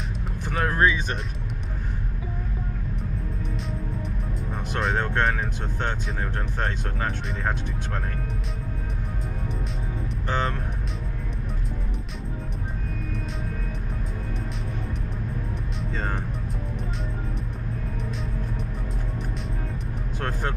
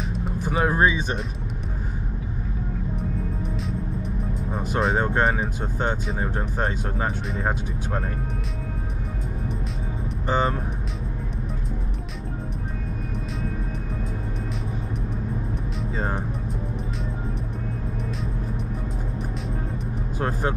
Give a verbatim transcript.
for no reason. Oh, sorry, they were going into a thirty and they were doing thirty, so naturally they had to do twenty. Um, yeah. So I felt